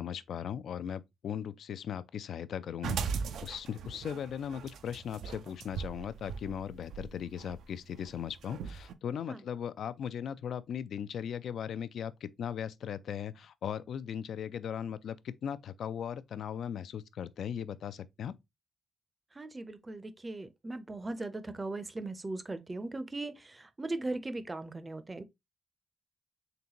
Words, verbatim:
समझ पा रहा हूँ और मैं पूर्ण रूप से इसमें आपकी सहायता करूँगा। उस उससे पहले ना मैं कुछ प्रश्न आपसे पूछना चाहूँगा ताकि मैं और बेहतर तरीके से आपकी स्थिति समझ पाऊँ। तो ना हाँ। मतलब आप मुझे ना थोड़ा अपनी दिनचर्या के बारे में कि आप कितना व्यस्त रहते हैं और उस दिनचर्या के दौरान मतलब कितना थका हुआ और तनाव में महसूस करते हैं, ये बता सकते हैं आप? हाँ जी, बिल्कुल। देखिए, मैं बहुत ज़्यादा थका हुआ इसलिए महसूस करती हूँ क्योंकि मुझे घर के भी काम करने होते हैं।